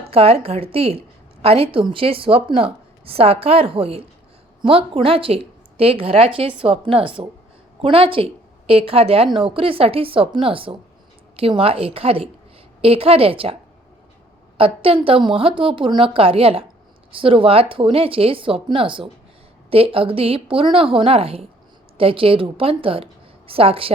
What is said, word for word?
चमत्कार घडतील आणि तुमचे स्वप्न साकार होईल. मग कुणाचे ते घराचे स्वप्न असो, कुणाचे एखाद्या नोकरीसाठी स्वप्न असो किंवा एखादे एखाद्याच्या अत्यंत महत्त्वपूर्ण कार्याला सुरुवात होण्याचे स्वप्न असो, ते अगदी पूर्ण होणार आहे. त्याचे रूपांतर साक्षात